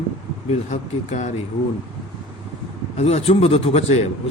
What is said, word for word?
bil haqqi karihun adu achumba do thuka che